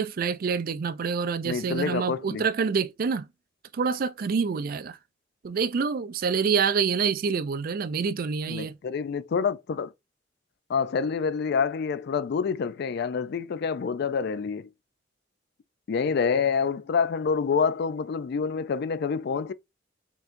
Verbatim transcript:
Flight light देखना पड़ेगा, और नहीं जैसे अगर चलेगा हम आप कॉस्टली। उत्तराखंड देखते ना तो थोड़ा सा करीब हो जाएगा। तो देख लो, सैलरी आ गई है ना, इसीलिए बोल रहे हैं ना, मेरी तो नहीं आई नहीं है। करीब नहीं, थोड़ा थोड़ा। हाँ सैलरी वैलरी आ गई है, थोड़ा दूर ही चलते हैं, यहाँ नजदीक तो क्या है, बहुत ज्यादा रह लिए, यहीं रहे हैं। उत्तराखंड और गोवा तो मतलब जीवन में कभी ना कभी पहुंच